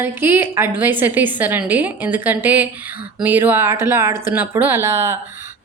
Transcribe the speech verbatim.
దానికి అడ్వైస్ అయితే ఇస్తారండి. ఎందుకంటే మీరు ఆటలు ఆడుతున్నప్పుడు అలా